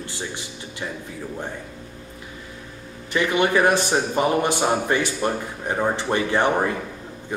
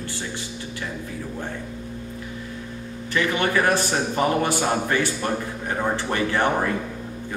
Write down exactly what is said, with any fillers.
six to ten feet away. Take a look at us and follow us on Facebook at Archway Gallery.